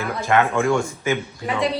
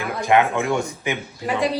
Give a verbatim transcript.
ช้างออริโอซิสเต็มพี่น้อง